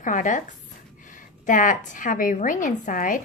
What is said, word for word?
products that have a ring inside.